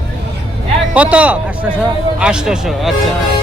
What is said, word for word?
কত? আটশোশো। আটশোশো, আচ্ছা।